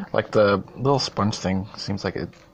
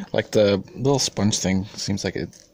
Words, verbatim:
Like the little sponge thing seems like it